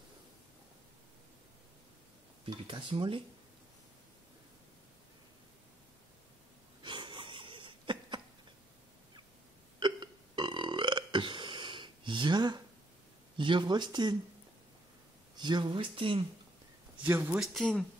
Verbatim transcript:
Bibi kasih Molly. Я? Я Востин. Я Востин. Я Востин.